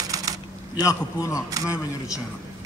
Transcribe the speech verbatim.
jako puno, najmanje rečeno.